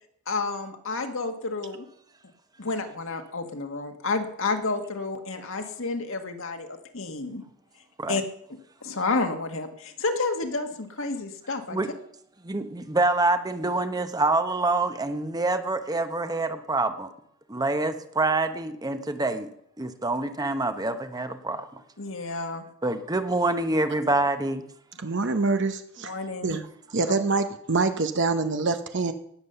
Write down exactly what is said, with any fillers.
Um, I go through when I, when I open the room, I, I go through and I send everybody a ping. Right. And so I don't know what happened. Sometimes it does some crazy stuff. I we, you, Bella, I've been doing this all along and never ever had a problem. Last Friday and today is the only time I've ever had a problem. Yeah. But good morning, everybody. Good morning, Murders. Good morning. Yeah, yeah, that mic mic is down in the left hand